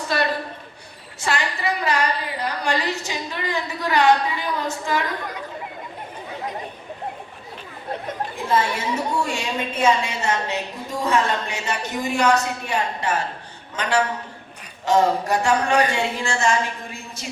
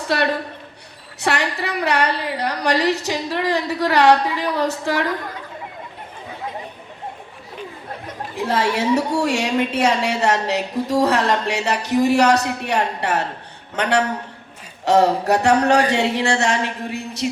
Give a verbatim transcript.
వస్తాడు, సాయంత్రం రాలేడా? మళ్ళీ చంద్రుడు ఎందుకు రాత్రి వస్తాడు? ఇలా ఎందుకు ఏమిటి అనేదాన్ని కుతూహలం లేదా క్యూరియాసిటీ అంటారు. మనం గతంలో జరిగిన దాని గురించి